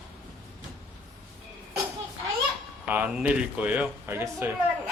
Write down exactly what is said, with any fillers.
안 내릴 거예요? 알겠어요.